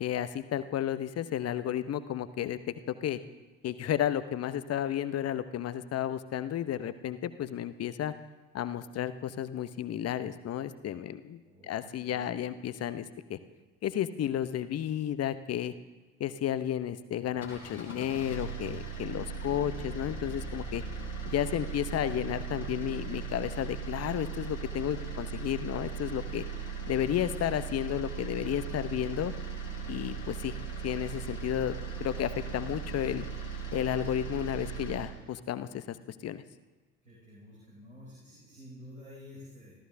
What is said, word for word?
que así tal cual lo dices, el algoritmo como que detectó que que yo era lo que más estaba viendo, era lo que más estaba buscando y de repente, pues, me empieza a mostrar cosas muy similares, ¿no? Este, me así ya ya empiezan, este, que que si estilos de vida, que que si alguien, este, gana mucho dinero, que que los coches, ¿no? Entonces, como que ya se empieza a llenar también mi mi cabeza de, claro, esto es lo que tengo que conseguir, ¿no? Esto es lo que debería estar haciendo, lo que debería estar viendo. Y pues sí, sí, en ese sentido creo que afecta mucho el el algoritmo una vez que ya buscamos esas cuestiones. Que que busquen, ¿no? Sí, sí, sin duda ahí, este